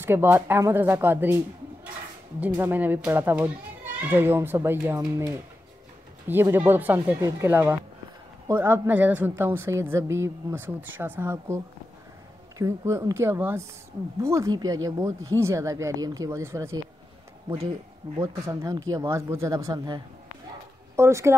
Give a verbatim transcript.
उसके बाद अहमद रज़ा कादरी, जिनका मैंने अभी पढ़ा था वो जो योम सबयाम में, ये मुझे बहुत पसंद थे। फिर उनके अलावा और अब मैं ज़्यादा सुनता हूँ सैयद ज़बीब मसूद शाह साहब को, क्योंकि उनकी आवाज़ बहुत ही प्यारी है, बहुत ही ज़्यादा प्यारी है उनकी आवाज़। इस वजह से मुझे बहुत पसंद है, उनकी आवाज़ बहुत ज़्यादा पसंद है। और उसके